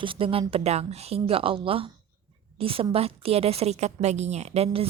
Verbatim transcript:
dengan pedang hingga Allah disembah tiada serikat baginya dan